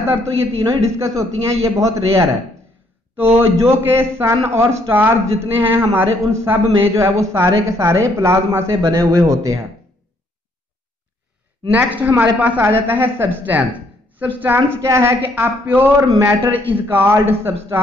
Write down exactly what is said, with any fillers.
तो ये तीनों ही डिस्कस होती हैं, ये बहुत रेयर है। तो जो कि सन और स्टार जितने हैं हमारे, उन सब में जो है वो सारे के सारे प्लाज्मा से बने हुए होते हैं। नेक्स्ट हमारे पास आ जाता है सब्सटेंस। सब्सटेंस क्या है कि a pure matter is called substance.